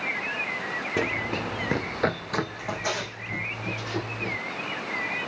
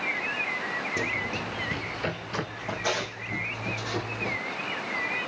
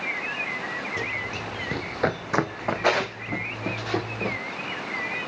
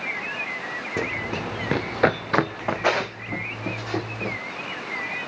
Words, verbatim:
(no speech)